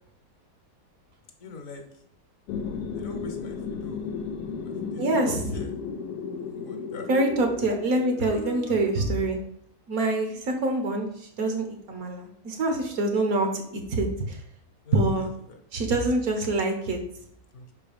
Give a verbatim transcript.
You know, like they don't waste my food though. My food is top Yes, tier. Wonder. very top tier. Let me tell you, let me tell you a story. My second born, she doesn't eat amala. It's not as if she does not know how to eat it, She doesn't like but it, right? she doesn't just like it. Okay.